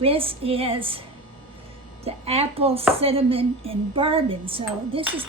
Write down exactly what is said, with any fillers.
This is the apple, cinnamon, and bourbon. So this is